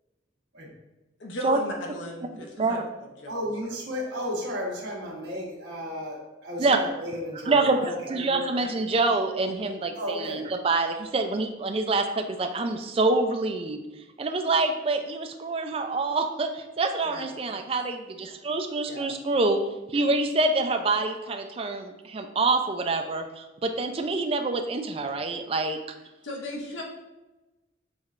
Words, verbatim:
Joe Magdalene is the type of Oh, you Jehovah's. swear? Oh, sorry, I was talking about Meg. Uh, I was talking No, about Megan in terms of no, because you also mentioned Joe and him like Oh, saying okay. goodbye. Like he said when he on his last clip, he's like, "I'm so relieved," and it was like, but you were screwing her all. So that's what I don't Right. understand, like how they could just screw, screw, screw, Yeah. screw. He already said that her body kind of turned him off or whatever, but then to me, he never was into her, right? Like, So they shook